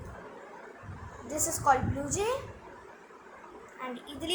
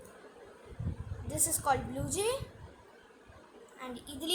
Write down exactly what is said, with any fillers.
This is called blue jay, and idli